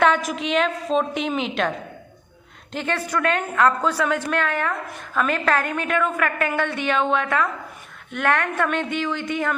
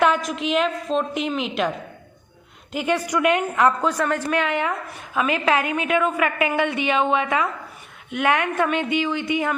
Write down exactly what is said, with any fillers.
आ चुकी है चालीस मीटर। ठीक है स्टूडेंट, आपको समझ में आया। हमें पेरीमीटर ऑफ रेक्टेंगल दिया हुआ था, लेंथ हमें दी हुई थी, हम